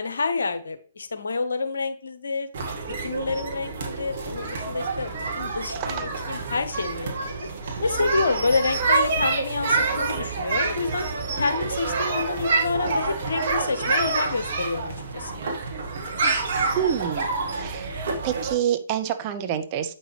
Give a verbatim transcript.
Yani her yerde, işte, mayolarım renklidir, bikinilerim renklidir, her şeyim renkli ve seviyorum. Böyle renklerle kendimi yansıttığını düşünüyorum. O yüzden kendi seçtiğim organizasyonlardan renkli seçmeye özen gösteriyorum açıkçası. Hımm. Peki en çok hangi renkleri